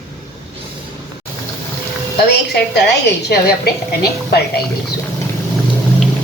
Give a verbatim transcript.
હવે એક સાઈડ તળાઈ ગઈ છે, હવે આપણે એને પલટાઈ દઈશું.